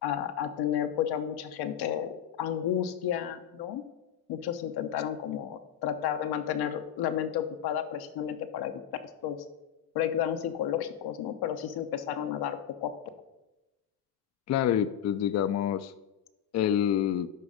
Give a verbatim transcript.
a, a tener pues ya mucha gente angustia, ¿no? Muchos intentaron como tratar de mantener la mente ocupada precisamente para evitar estos breakdowns psicológicos, ¿no? Pero sí se empezaron a dar poco a poco. Claro, y pues digamos, el,